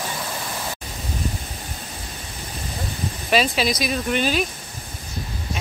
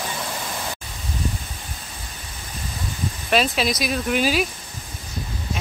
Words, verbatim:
Friends, can you see this greenery?